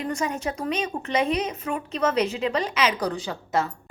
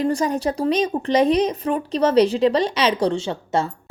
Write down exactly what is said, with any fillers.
नुसार ह्याच्यात तुम्ही कुठलंही फ्रूट किंवा व्हेजिटेबल ॲड करू शकता.